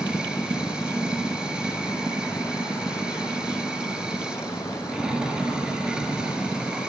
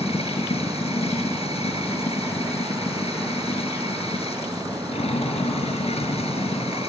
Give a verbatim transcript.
(no speech)